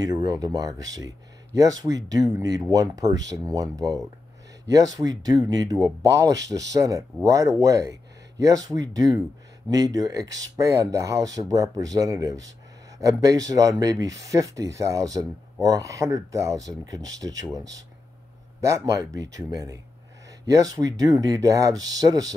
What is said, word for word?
need a real democracy. Yes, we do need one person, one vote. Yes, we do need to abolish the Senate right away. Yes, we do need to expand the House of Representatives and base it on maybe fifty thousand or one hundred thousand constituents. That might be too many. Yes, we do need to have citizens